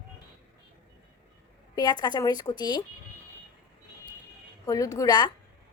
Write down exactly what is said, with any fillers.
পেঁয়াজ কাঁচামরিচ কুচি, হলুদ গুঁড়া,